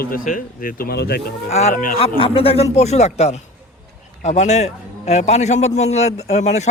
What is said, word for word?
বলতেছে যে তোমারও যাইতে হবে। আর আপনি তো একজন পশু ডাক্তার, মানে পানি সম্পদ মন্ত্রণালয় মানে